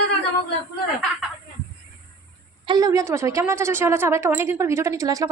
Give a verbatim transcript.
Hello Brian, তোমরা সবাই কেমন আছো? সে হলো আবার একটা অনেকদিন পর ভিডিওটা নিয়ে চলে আসলাম।